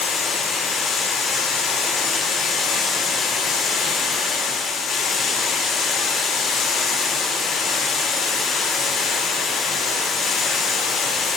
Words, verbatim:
(no speech)